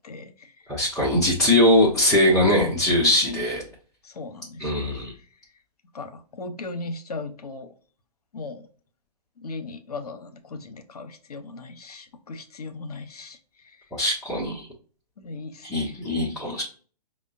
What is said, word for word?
て。確かに実用性がね、重視で。そうなんですよ。うん、だから公共にしちゃうと、もう家にわざわざ個人で買う必要もないし、置く必要もないし。確かに。これいいっすね。いい、いいかもしれない。